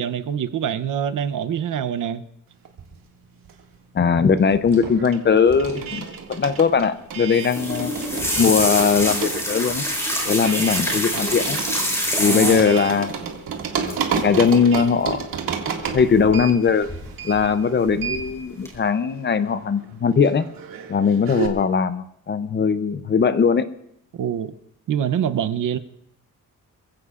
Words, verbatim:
Dạo này công việc của bạn ờ, đang ổn như thế nào rồi nè? À, đợt này công việc kinh doanh tớ vẫn đang tốt bạn ạ. Đợt đây đang ờ, mùa làm việc của tớ luôn á. Tớ làm bên mảng xây dựng hoàn thiện á. Thì bây giờ là nhà dân họ xây từ đầu năm giờ là bắt đầu đến những tháng ngày mà họ hoàn, hoàn thiện ấy là mình bắt đầu vào làm, đang hơi hơi bận luôn ấy. Ồ, nhưng mà nếu mà bận vậy